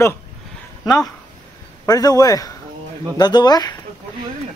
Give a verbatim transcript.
Đâu. Nào. What is the way? That's the way?